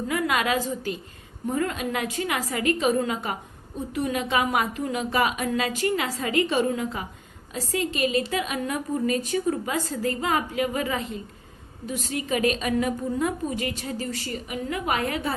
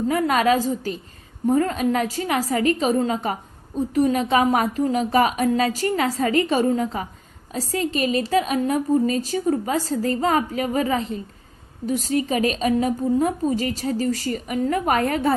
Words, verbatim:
नाराज होते. म्हणून अन्नाची नासाडी करू नका. उतू नका, मातू नका, अन्नाची नासाडी करू नका. असे केले तर अन्नपूर्णेची कृपा सदैव आपल्यावर राहील. दुसरीकडे अन्नपूर्णा पूजेच्या दिवशी अन्न वाया घाल